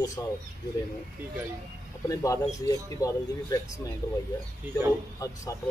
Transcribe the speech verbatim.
दो साल जुड़े नूं। ठीक है जी। अपने बादल सी एस पी बादल की भी प्रैक्टिस मैं करवाई है। चलो अज सट